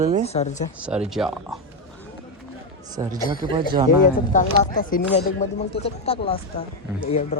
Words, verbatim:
सरजा सरजा सरजा के pass जाना है. Cinematic मध्ये मग त्याच्यात टाकला असता.